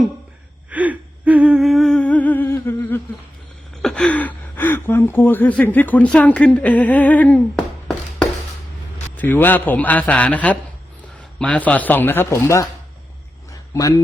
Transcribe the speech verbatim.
ความกลัวคือสิ่งที่คุณสร้างขึ้นเองถือว่าผมอาสานะครับมาสอดส่องนะครับผมว่ามัน